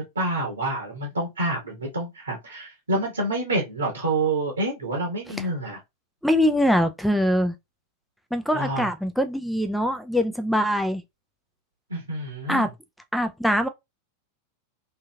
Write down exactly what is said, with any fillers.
หรือเปล่าวะ แล้วมันต้องอาบหรือไม่ต้องอาบ แล้วมันจะไม่เหม็นเหรอเธอ เอ๊ะ หรือว่าเราไม่มีเหงื่อ? ไม่มีเหงื่อหรอกเธอ มันก็อากาศเหรอ? มันก็ดีเนาะ เย็นสบาย อื้อฮือาบ อ อาบน้ำ